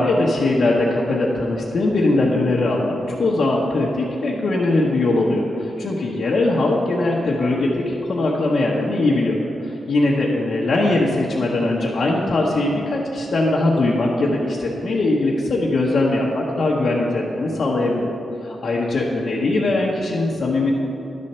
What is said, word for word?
Ya da şehirlerde kafede tanıştığın birinden öneri almak çoğu zaman pratik ve güvenilir bir yol oluyor. Çünkü yerel halk genellikle bölgedeki konaklama yerlerini iyi biliyor. Yine de önerilen yeri seçmeden önce aynı tavsiyeyi birkaç kişiden daha duymak ya da işletmeyle ilgili kısa bir gözlem yapmak daha güvenli hissetmeni sağlayabilir. Ayrıca öneriyi veren kişinin samimi